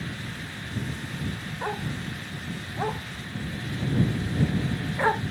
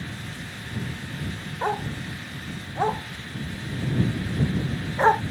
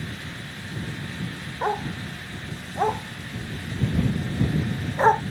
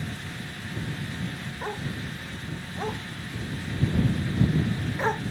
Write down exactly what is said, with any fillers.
(no speech)